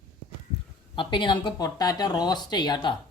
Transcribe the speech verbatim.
അപ്പം ഇനി നമുക്ക് പൊട്ടാറ്റോ റോസ്റ്റ് ചെയ്യാം കേട്ടോ.